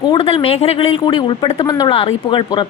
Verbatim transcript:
കൂടുതൽ മേഖലകളിൽ കൂടി ഉൾപ്പെടുത്തുമെന്നുള്ള അറിയിപ്പുകൾ പുറത്തു.